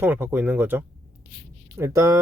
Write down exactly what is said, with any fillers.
소통을 받고 있는 거죠. 일단